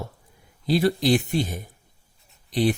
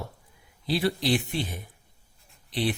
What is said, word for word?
ये जो ए सी है, ए